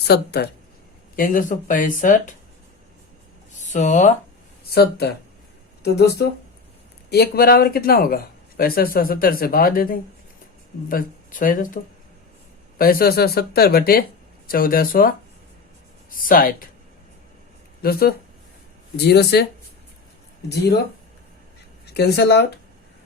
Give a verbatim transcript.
सत्तर यानी दोस्तों पैंसठ सौ सत्तर। तो दोस्तों एक बराबर कितना होगा, पैंसठ सौ सत्तर से भाग दे दें, बस छः दोस्तों पैंसठ सौ सत्तर बटे चौदह सौ साठ। दोस्तों जीरो से जीरो कैंसल आउट,